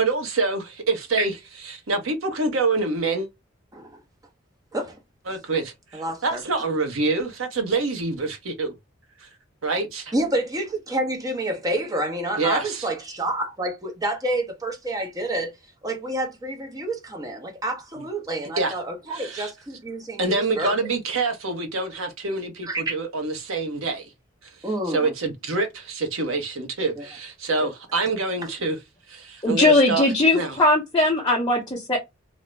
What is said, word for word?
But also, if they... Now, people can go in and min... Oh. Work with. That's not a review. That's a lazy review. Right? Yeah, but if you could, can you do me a favor? I mean, I, yes. I was, like, shocked. Like, that day, the first day I did it, like, we had three reviews come in. Like, absolutely. And I yeah. thought, okay, just keep using... And then we got to be careful we don't have too many people do it on the same day. Mm. So it's a drip situation, too. Yeah. So I'm going to... I'm Julie, did you now. prompt them on what to say?